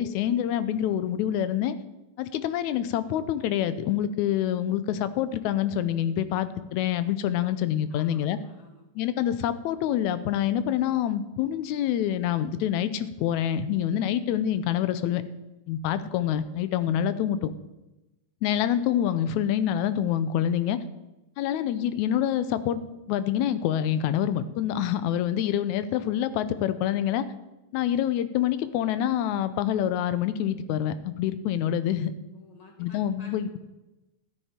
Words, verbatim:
சேர்ந்துருவேன் அப்படிங்கிற ஒரு முடிவுல இருந்தேன். அதுக்கேத்த மாரி எனக்கு சப்போர்ட்டும் கிடையாது. உங்களுக்கு உங்களுக்கு சப்போர்ட் இருக்காங்கன்னு சொன்னீங்க. "நீ போய் பார்த்துக்கிறேன்" அப்படின்னு சொன்னாங்கன்னு சொன்னீங்க குழந்தைங்கள. எனக்கு அந்த சப்போர்ட்டும் இல்ல. அப்ப நான் என்ன பண்ணேன்னா, துணிஞ்சு நான் வந்துட்டு நைட் ஷிஃப்ட் போறேன். நீங்க வந்து நைட்டு வந்து என் கணவர சொல்லுவேன். "நீங்க பார்த்துக்கோங்க. நைட் அவங்க நல்லா தூங்கட்டும்." நல்லா தான் தூங்குவாங்க. ஃபுல் நைட் நல்லா தான் தூங்குவாங்க குழந்தைங்க. அதனால நான் இ என்னோட சப்போர்ட் பார்த்தீங்கன்னா, என் கொ என் கணவர் மட்டும் தான். அவர் வந்து இரவு நேரத்தில ஃபுல்லா பார்த்துப்பாரு குழந்தைங்கள. நான் இரவு எட்டு மணிக்கு போனேன்னா, பகல் ஒரு ஆறு மணிக்கு வீட்டுக்கு வருவேன். அப்படி இருக்கும் என்னோடது. ஓ! மாத்தி இப்படிதான் மாத்தி பாரு போய்